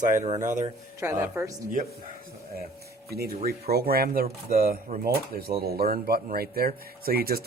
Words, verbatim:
side or another. Try that uh, first. Yep. Uh, if you need to reprogram the the remote, there's a little learn button right there. So you just